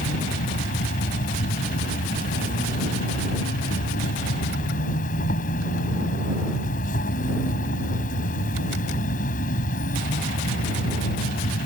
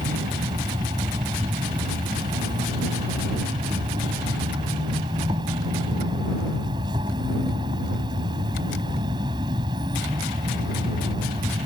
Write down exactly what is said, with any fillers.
(no speech)